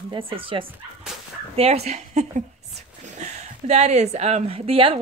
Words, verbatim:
This is just, there's, that is, um, the other